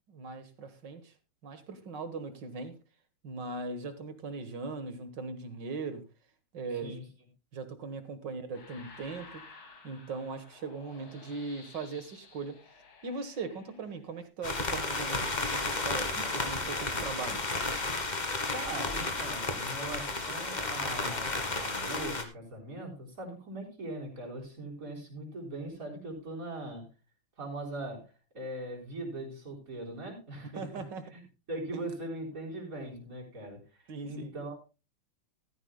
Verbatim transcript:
mais pra frente, mais pro final do ano que vem, mas já tô me planejando, juntando dinheiro, é, j- Sim, sim. já tô com a minha companheira tem um tempo, então acho que chegou o momento de fazer essa escolha. E você, conta pra mim, como é que tá se planejando aí pro seu próximo, pro rumo do seu tempo de trabalho? Ah, então, em relação a noivo, casamento, sabe como é que é, né, cara? Você me conhece muito bem, sabe que eu tô na famosa é, vida de solteiro, né? Sei que você me entende bem, né, cara? Sim, sim. Então,